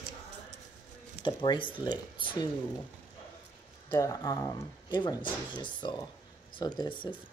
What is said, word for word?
the bracelet to the um, earrings you just saw. So this is